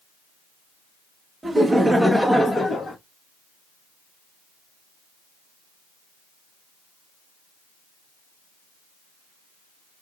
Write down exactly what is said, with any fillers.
(no speech)